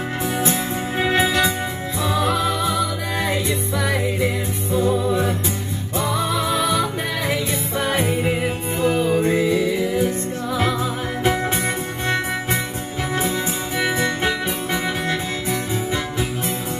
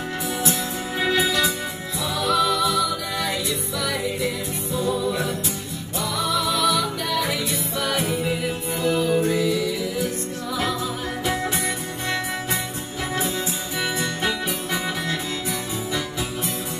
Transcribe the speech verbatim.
All that you're fighting for, all that you're fighting for is gone.